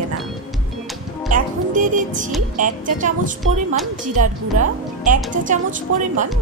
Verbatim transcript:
না। এখন দিয়ে দিচ্ছি এক চা চামচ পরিমাণ জিরার গুঁড়া, এক চা চামচ পরিমাণ